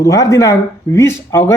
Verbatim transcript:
बुधवार दिनांक वीस ऑगस्ट